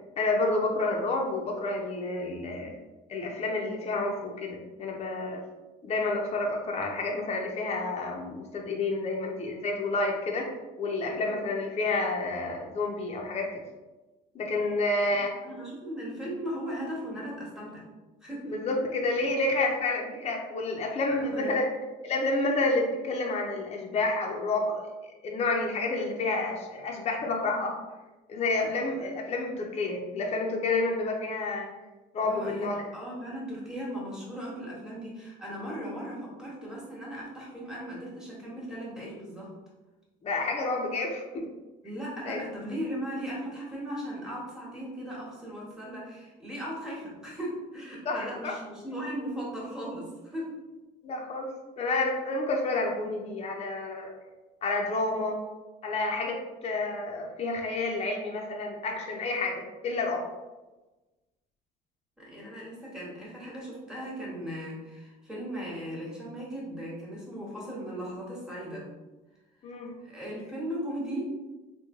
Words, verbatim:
انا برضو بكره الرعب وبكره ال ال الافلام اللي فيها عنف وكده. انا ب... دايما اتفرج اكتر على الحاجات مثلا اللي فيها مستذئبين زي ما انت زي تولايت كده، والافلام مثلا اللي فيها آه، زومبي او حاجات كده. لكن آه، انا انا بشوف ان الفيلم هو هدفه ان انا استمتع. بالظبط كده. ليه ليه خاف فعلا تخاف. والافلام ايوه مثلا، الافلام مثلا اللي بتتكلم عن الاشباح او الرعب، النوع الحاجات اللي فيها أش... اشباح ده بكرهها. زي افلام الافلام التركيه الافلام التركيه دايما بيبقى فيها رعب اه من النوع ده. يعني اه فعلا تركيا م- مشهوره قوي بالافلام دي. انا مره مره فكرت بس ان انا افتح فيلم، انا ما قدرتش اكمل ثلاث دقايق بالظبط. ده حاجه رعب جامد. لا لا، طيب. طب ليه يا جماعه؟ ليه انا فاتحه فيلم عشان اقعد ساعتين كده افصل واتسلى؟ ليه اقعد خايفه؟ صح فلا، مش صح. مش نوعي المفضل خالص. لا خالص. انا انا أنا ممكن اتفرج على كوميدي، على على دراما، على حاجه آه، فيها خيال علمي مثلا، اكشن، اي حاجه الا رعب. يعني انا لسه كان اخر حاجه شفتها كان آه، فيلم آه، لهشام ماجد، آه، كان اسمه فاصل من اللحظات السعيده. مم. الفيلم كوميدي.